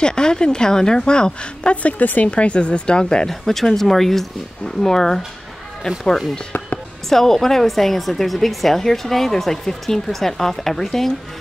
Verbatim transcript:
The advent calendar. Wow, that's like the same price as this dog bed. Which one's more use more important? So what I was saying is that there's a big sale here today. There's like fifteen percent off everything.